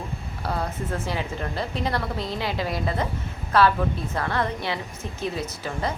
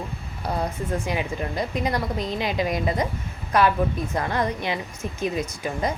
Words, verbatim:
Scissors ഞാൻ എടുത്തിട്ടുണ്ട്. പിന്നെ നമുക്ക് മെയിനായിട്ട് വേണ്ടത് കാർഡ്ബോർഡ് പീസാണ്. അത് ഞാൻ സ്റ്റിക്ക് ചെയ്ത് വെച്ചിട്ടുണ്ട്.